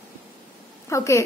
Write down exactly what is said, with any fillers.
Okay.